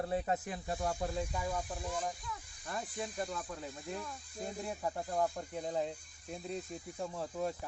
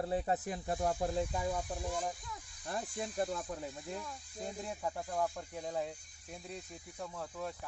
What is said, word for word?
वापरलंय का शेणखत वापरलंय, काय वापरलंय याला? हा शेणखत वापरलंय, म्हणजे सेंद्रिय खताचा वापर केलेला आहे. सेंद्रिय शेतीचं महत्व